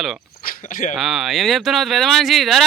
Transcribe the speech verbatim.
ఏం చెప్తున్నావు పెద్ద మనిషి ధర